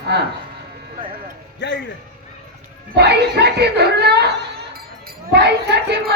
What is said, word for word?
पैशाची धरणं पैशाची